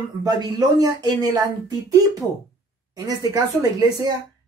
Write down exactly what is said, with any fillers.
Babilonia en el antitipo. En este caso, la iglesia